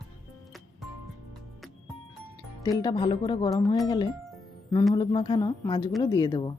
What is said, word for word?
তেলটা ভালো করে গরম হয়ে গেলে নুন হলুদ মাখানো মাছগুলো দিয়ে দেবো।